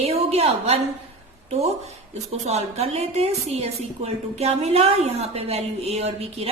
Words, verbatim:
ए हो गया वन, तो इसको सॉल्व कर लेते हैं। सी एस इक्वल टू क्या मिला, यहाँ पे वैल्यू ए और बी की